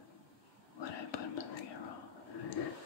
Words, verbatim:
when I put mascara on.